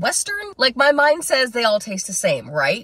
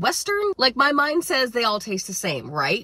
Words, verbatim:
Western? Like, my mind says they all taste the same, right?